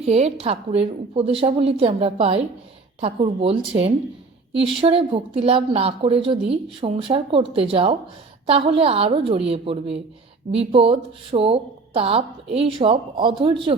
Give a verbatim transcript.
কে ঠাকুরের উপদেশাবলীতে আমরা পাই, ঠাকুর বলছেন, ঈশ্বরে ভক্তিলাভ না করে যদি সংসার করতে যাও তাহলে আরও জড়িয়ে পড়বে। বিপদ, শোক, তাপ এই সব অধৈর্য